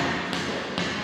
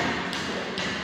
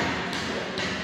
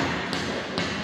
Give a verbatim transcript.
(no speech)